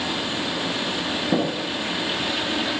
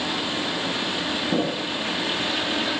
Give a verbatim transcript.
(no speech)